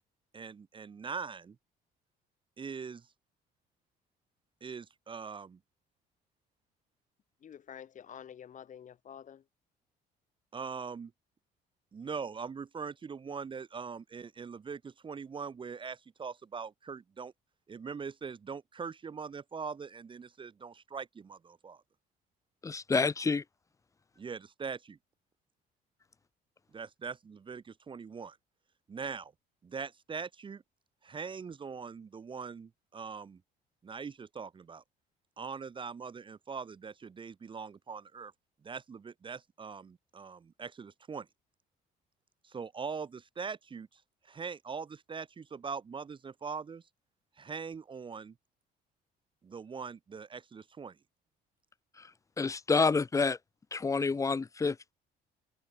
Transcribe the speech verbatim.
and and nine is is um. You referring to honor your mother and your father? Um, no, I'm referring to the one that um in, in Leviticus twenty-one where it actually talks about cur- don't. Remember, it says don't curse your mother and father, and then it says don't strike your mother or father. The statute. Yeah, the statute. That's that's Leviticus twenty-one. Now that statute hangs on the one um Naisha is talking about. Honor thy mother and father, that your days be long upon the earth. That's Levit. That's um um Exodus twenty. So all the statutes hang. All the statutes about mothers and fathers hang on the one, the Exodus twenty. It started at twenty-one fifty.